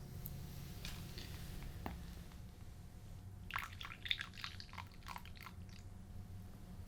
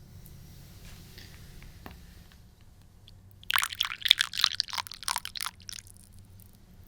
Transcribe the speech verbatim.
(no speech)